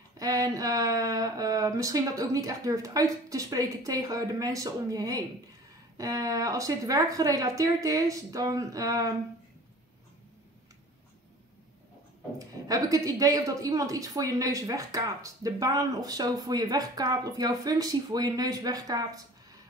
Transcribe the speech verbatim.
En uh, uh, misschien dat ook niet echt durft uit te spreken tegen de mensen om je heen. Uh, als dit werkgerelateerd is, dan uh, heb ik het idee of dat iemand iets voor je neus wegkaapt. De baan of zo voor je wegkaapt, of jouw functie voor je neus wegkaapt.